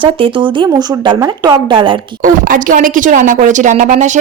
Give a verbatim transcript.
তেঁতুল দিয়ে মসুর ডাল, মানে টক ডাল আর কি। ও আজকে অনেক কিছু রান্না করেছি, রান্না বান্না